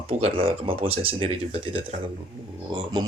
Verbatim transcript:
mampu karena kemampuan saya sendiri juga tidak terlalu mem